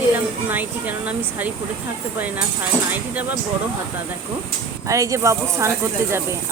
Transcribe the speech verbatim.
দিলাম নাইটি, কেননা আমি শাড়ি পরে থাকতে পারি না। নাইটিটা আবার বড় হাতা দেখো। আর এই যে বাবু স্নান করতে যাবে।